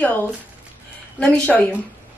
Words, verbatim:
Let me show you.